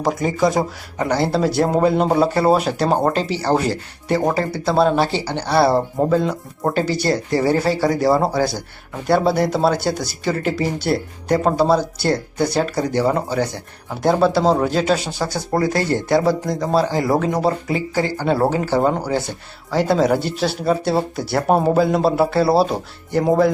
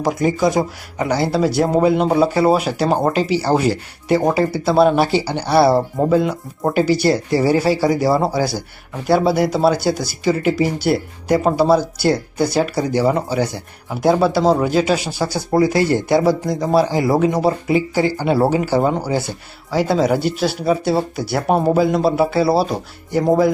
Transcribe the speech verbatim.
પર ક્લિક કરશો એટલે અહીં તમે જે મોબાઈલ નંબર લખેલો હશે તેમાં ઓટીપી આવશે તે ઓટીપી તમારે નાખી અને આ મોબાઈલ ઓટીપી છે તે વેરીફાઈ કરી દેવાનો રહેશે અને ત્યારબાદ અહીં તમારે છે તે સિક્યુરિટી પિન છે તે પણ તમારે છે તે સેટ કરી દેવાનો રહેશે અને ત્યારબાદ તમારું રજિસ્ટ્રેશન સક્સેસફુલી થઈ જાય ત્યારબાદ તમારે અહીં લોગિન ઉપર ક્લિક કરી અને લોગિન કરવાનું રહેશે અહીં તમે રજિસ્ટ્રેશન કરતી વખતે જે પણ મોબાઈલ નંબર લખેલો હતો એ મોબાઈલ